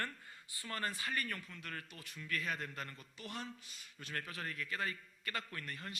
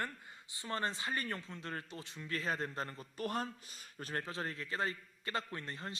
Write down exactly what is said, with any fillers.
수많은 살림용품들을 또 준비해야 된다는 것 또한 요즘에 뼈저리게 깨달이, 깨닫고 있는 현실